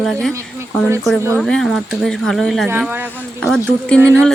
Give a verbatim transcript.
লাগে কমেন্ট করে বলবে। আমার তো বেশ ভালোই লাগে। আবার দু তিন দিন হলে